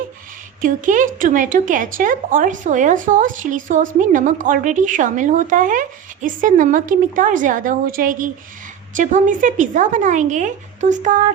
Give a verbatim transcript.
क्योंकि tomato ketchup और soya sauce chilli sauce में नमक ऑलरेडी शामिल होता है, इससे नमक की मिकदार ज़्यादा हो जाएगी। जब हम इसे पिज़्ज़ा बनाएंगे तो उसका